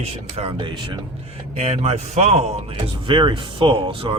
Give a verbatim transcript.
Foundation, and my phone is very full, so